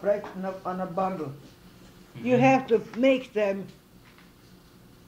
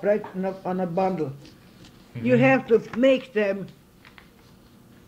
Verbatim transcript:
right on a, on a bundle. Mm-hmm. You have to make them